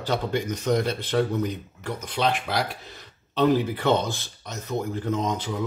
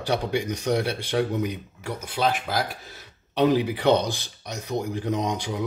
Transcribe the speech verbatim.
up a bit in the third episode when we got the flashback, only because I thought he was going to answer a